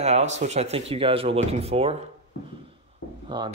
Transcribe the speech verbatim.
house, which I think you guys were looking for. Uh,